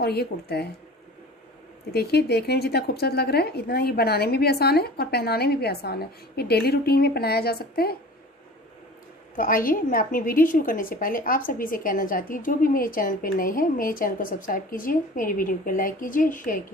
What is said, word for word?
और ये कुर्ता है। ये देखिए, देखने में जितना खूबसूरत लग रहा है इतना ये बनाने में भी आसान है और पहनाने में भी आसान है। ये डेली रूटीन में पहनाया जा सकता है। तो आइए, मैं अपनी वीडियो शुरू करने से पहले आप सभी से कहना चाहती हूँ, जो भी मेरे चैनल पर नए हैं मेरे चैनल को सब्सक्राइब कीजिए, मेरी वीडियो को लाइक कीजिए, शेयर कीजिए।